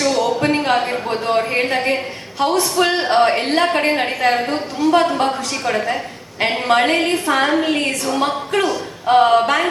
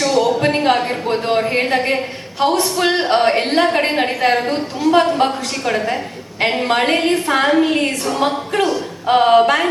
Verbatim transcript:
Opening ಆಗಿರ್ಬೋದು, ಅವ್ರು ಹೇಳಿದಾಗೆ ಹೌಸ್ಫುಲ್ ಎಲ್ಲ ಕಡೆ ನಡೀತಾ ಇರೋದು ತುಂಬಾ ತುಂಬಾ ಖುಷಿ ಕೊಡುತ್ತೆ. ಅಂಡ್ ಮಳೆಯಲ್ಲಿ ಫ್ಯಾಮಿಲೀಸ್, ಮಕ್ಕಳು ಬ್ಯಾಂಕ್